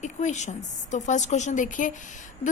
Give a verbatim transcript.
Equations. तो first question देखिए,